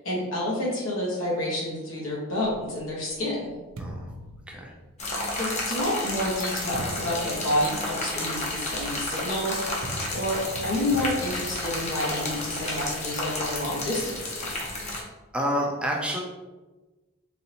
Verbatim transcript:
And elephants feel those vibrations through their bones and their skin. Oh, okay. So, do you want more details about the body functions these sending signals, or are you more interested in why they need to send messages over long distances? Um, actually,